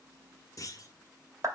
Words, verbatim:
(no speech)